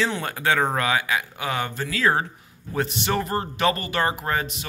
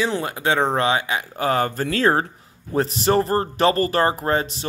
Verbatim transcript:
inlet that are uh, uh, veneered with silver, double dark red, silver.